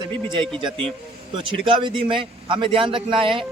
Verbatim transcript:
से भी बिजाई की जाती है। तो छिड़काव विधि में हमें ध्यान रखना है